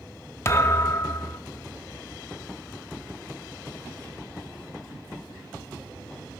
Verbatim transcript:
(no speech)